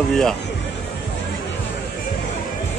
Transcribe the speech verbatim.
via.